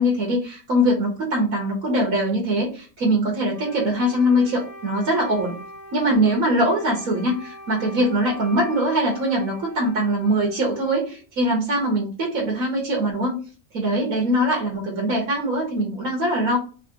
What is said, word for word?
như thế đi, công việc nó cứ tằng tằng, nó cứ đều đều như thế thì mình có thể là tiết kiệm được hai trăm năm mươi triệu, nó rất là ổn. Nhưng mà nếu mà lỗ giả sử nha, mà cái việc nó lại còn mất nữa hay là thu nhập nó cứ tằng tằng là mười triệu thôi ấy, thì làm sao mà mình tiết kiệm được hai mươi triệu mà, đúng không? Thì đấy, đấy nó lại là một cái vấn đề khác nữa thì mình cũng đang rất là lo.